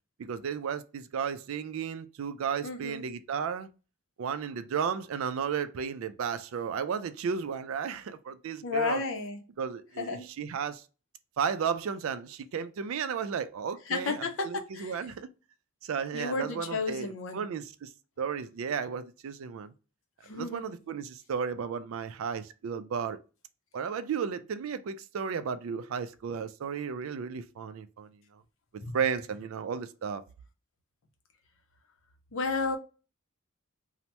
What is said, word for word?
because there was this guy singing, two guys playing the Mm-hmm. guitar, one in the drums, and another playing the bass. So I want to choose one, right, for this girl Right. because uh, she has five options, and she came to me, and I was like, okay, I'll select this one. So You yeah, were that's the one of the chosen one. funniest stories. Yeah, I was the chosen one. That's one of the funniest story about my high school. But what about you? Let tell me a quick story about your high school. A story really, really funny, funny, you know, with friends and you know all the stuff. Well,